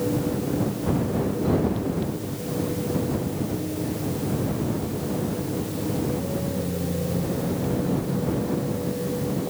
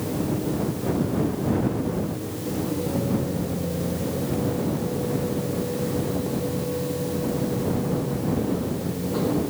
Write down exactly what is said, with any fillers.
(no speech)